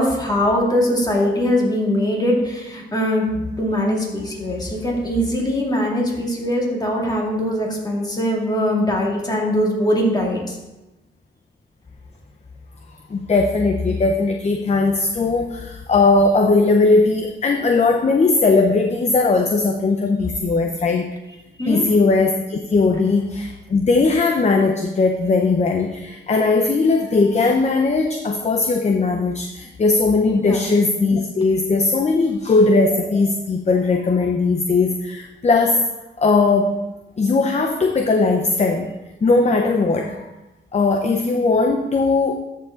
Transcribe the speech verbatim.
of how the society has been made it uh, to manage P C O S. You can easily manage P C O S without having those expensive uh, diets and those boring diets. Definitely, definitely. Thanks to uh, availability, and a lot many celebrities are also suffering from P C O S, right? Hmm? P C O S, P C O D, they have managed it very well. And I feel if they can manage, of course you can manage. There's so many Yeah. dishes these days. There's so many good recipes people recommend these days. Plus, uh, you have to pick a lifestyle, no matter what. Uh, if you want to